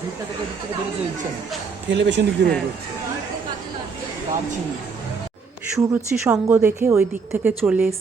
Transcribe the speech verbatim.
খেলে পেছন দিক দিয়ে সুরুচি সঙ্গ দেখে ওই দিক থেকে চলে